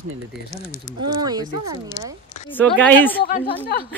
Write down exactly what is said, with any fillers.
so guys